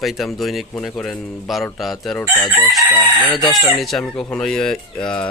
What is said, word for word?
পাইতাম দৈনিক মনে করেন বারোটা তেরোটা দশটা, মানে দশটার নিচে আমি কখনোই